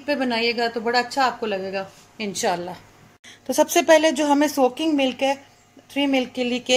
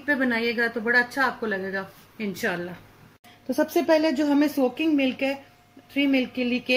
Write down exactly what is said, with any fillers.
पे बनाइएगा तो बड़ा अच्छा आपको लगेगा इंशाल्लाह। तो सबसे पहले जो हमें सोकिंग मिल्क है, थ्री मिल्क के लिए